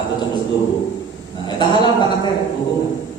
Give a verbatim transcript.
Atau terus dulu. Nah, eta halang kana teh hubungan.